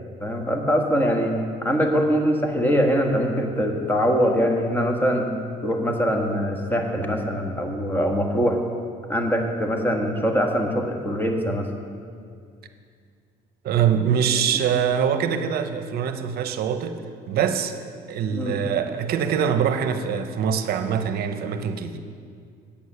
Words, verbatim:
فاهم؟ فانت اصلا يعني عندك برضه مدن ساحليه هنا، انت ممكن ت- تعوض. يعني هنا مثلا تروح مثلا الساحل مثلا او او مطروح، عندك مثلا شاطئ احسن من شاطئ فلوريتسا مثلا. آه، مش آه، هو كده كده فلورنس ما فيهاش شواطئ، بس ال- مم. آه، كده كده انا بروح هنا في في مصر عامة، يعني في اماكن كتير.